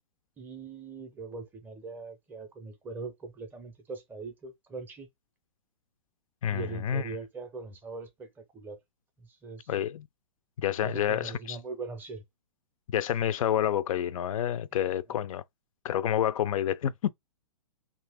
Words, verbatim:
y luego al final ya queda con el cuero completamente tostadito, crunchy, y el Ujú. interior queda con un sabor espectacular. Entonces, Oye, ya se, esa ya, se, también es una muy buena opción. ya se me hizo agua la boca allí, ¿no? ¿Eh? Que coño, creo que me voy a comer de esto.